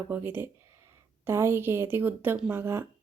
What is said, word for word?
ಆಗೋಗಿದೆ. ತಾಯಿಗೆ ಎದೆಗುದ್ದ ಮಗ